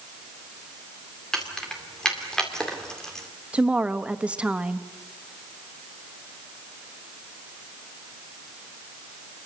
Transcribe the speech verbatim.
Tomorrow at this time.